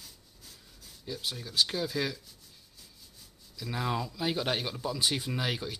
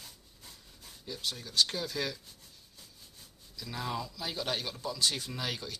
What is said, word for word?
Yep, so you've got this curve here, and now now you've got that, you've got the bottom teeth, and there you've got your